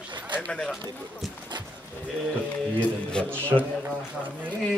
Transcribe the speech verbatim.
jeden, dwa, trzy.